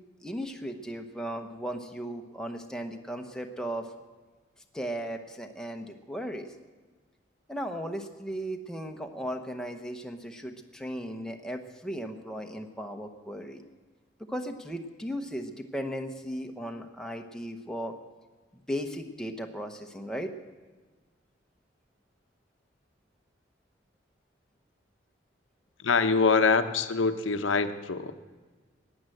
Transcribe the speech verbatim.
initiative uh, once you understand the concept of steps and queries. And I honestly think organizations should train every employee in Power Query because it reduces dependency on I T for basic data processing, right? Ah, you are absolutely right, bro.